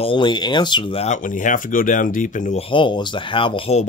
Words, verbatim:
only answer to that when you have to go down deep into a hole is to have a whole